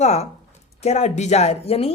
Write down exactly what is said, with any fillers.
का क्या रहा, डिजायर यानी